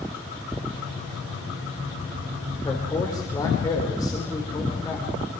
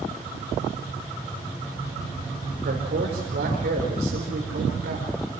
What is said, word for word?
Her coarse black hair was simply combed back.